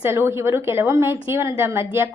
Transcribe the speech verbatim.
ಇವರು ಕೆಲವೊಮ್ಮೆ ಜೀವನದ ಮಧ್ಯ